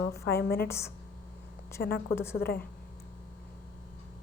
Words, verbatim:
five minutes ಚೆನ್ನಾಗಿ ಕುದಿಸಿದ್ರೆ